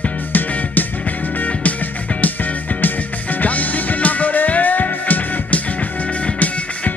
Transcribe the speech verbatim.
(no speech)